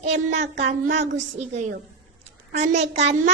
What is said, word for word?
એમના કાનમાં ઘૂસી ગયો અને કાનમાં